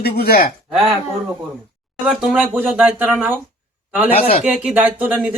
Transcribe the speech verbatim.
পূজা হ্যাঁ করবো করবো। এবার তোমরা পূজার দায়িত্বটা নাও, তাহলে কে কি দায়িত্বটা নিতে